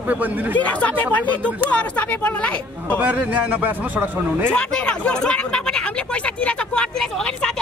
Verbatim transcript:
किन सबै बोल्ने दुखु अरु सबै बोल्नलाई तपाईहरुले न्याय नपाएसम्म सडक छोड्नु हुने छोड्दैन यो सडकमा पनि हामीले पैसा तिरेछ कोर्ट तिरेछ हो नि साथी